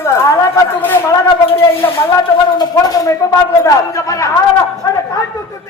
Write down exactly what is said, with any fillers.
அழகா துமரே மலகா பகரியா இல்ல மல்லாட்ட வர உன்னை போட தரணும் இப்ப பாத்துக்கடா. அந்த காட்டு